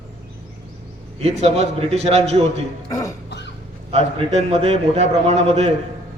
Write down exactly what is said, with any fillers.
हीच समज ब्रिटिशरांची होती. आज ब्रिटनमध्ये मोठ्या प्रमाणामध्ये